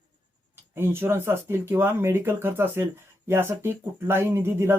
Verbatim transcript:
insurance असतील किंवा medical खर्च असेल यासाठी कुठलाही निधी दिला